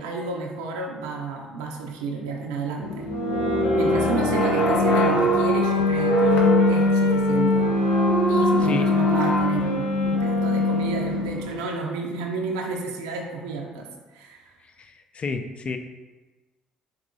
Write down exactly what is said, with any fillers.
algo mejor va, va a surgir de acá en adelante. Mientras uno sepa que está haciendo lo que quiere, yo creo que es suficiente. Y si sí. uno va a tener un plato de comida y un techo, ¿no? Los mi- las mínimas necesidades cubiertas. Sí, sí.